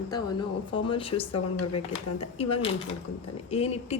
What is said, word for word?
ಅಂತ ಅವನು formal shoes ತೊಗೊಂಡು ಬರಬೇಕಿತ್ತು ಅಂತ ಇವಾಗ ನೆನ್ಪು ಮಾಡ್ಕೊತಾನೆ. ಏನಿಟ್ಟಿದ್ದು